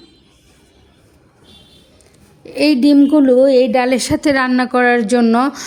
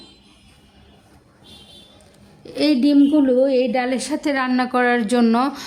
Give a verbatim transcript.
এই ডিমগুলো এই ডালের সাথে রান্না করার জন্য